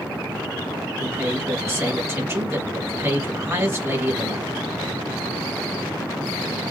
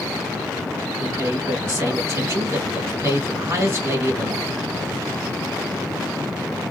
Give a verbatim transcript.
He paid her the same attention that he paid for the highest lady of the land.